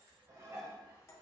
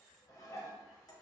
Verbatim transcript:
(no speech)